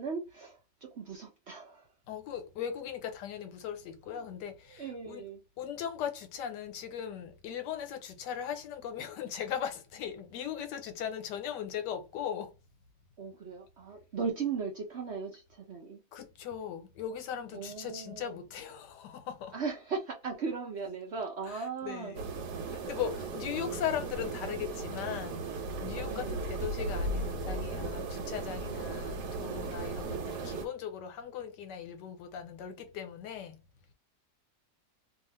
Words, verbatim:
는 조금 무섭다. 어, 그 외국이니까 당연히 무서울 수 있고요. 근데 음. 운, 운전과 주차는 지금 일본에서 주차를 하시는 거면 제가 봤을 때 미국에서 주차는 전혀 문제가 없고. 어, 그래요? 아, 널찍널찍하나요, 주차장이? 그쵸. 여기 사람들 오. 주차 진짜 못해요. 아, 그런 면에서? 아. 네. 근데 뭐 뉴욕 사람들은 다르겠지만 뉴욕 같은 대도시가 아닌 이상이야. 주차장이나 도로나 이런 것들이 기본적으로 한국이나 일본보다는 넓기 때문에